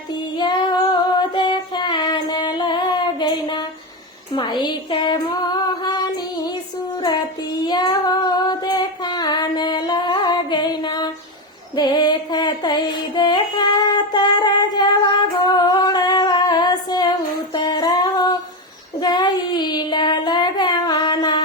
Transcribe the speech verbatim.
देखान लगैना माई के मोहनी सूरतिया हो देखान लगैना देखते देखत रजवा घोड़वा से उतरा हो गई